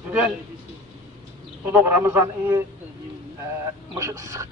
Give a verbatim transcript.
Bugün ulug' Ramazon oyi mush issiq